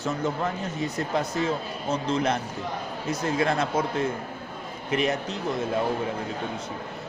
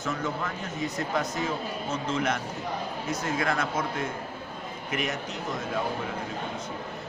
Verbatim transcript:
Son los baños y ese paseo ondulante. Es el gran aporte creativo de la obra de Le Corbusier.